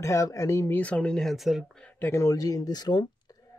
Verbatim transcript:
have any Mi sound enhancer technology in this ROM.